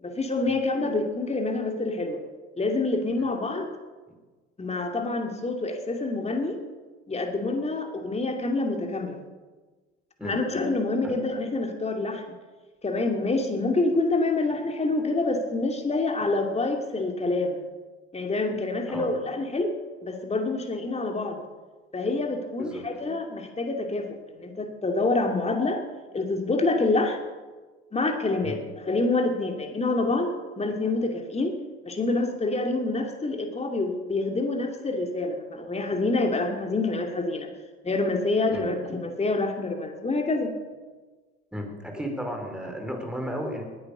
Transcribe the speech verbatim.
مفيش اغنيه كامله بتكون كلماتها بس اللي حلوه، لازم الاتنين مع بعض مع طبعا صوت واحساس المغني يقدموا لنا اغنيه كامله متكامله. انا بشوف انه مهم جدا ان احنا نختار لحن كمان ماشي، ممكن يكون تمام اللحن حلو كده بس مش لايق على فايبس الكلام، يعني دايما كلمات حلوه اه واللحن حلو بس برضو مش لايقين على بعض. فهي بتكون بالظبط. حاجه محتاجه تكافؤ، ان انت تدور على المعادله اللي تظبط لك اللحن مع الكلمات، مم. تخليهم هما الاثنين لايقين على بعض، هما الاثنين متكافئين ماشيين بنفس الطريقه، ليهم نفس الايقاع، بي- بيخدموا نفس الرساله. مثلا اغنيه حزينه يبقى لحن حزين كلمات حزينه، اغنيه رومانسيه مم. كلمات رومانسيه ولحن رومانسي، وهكذا. مم. اكيد طبعا، آه، النقطه مهمه قوي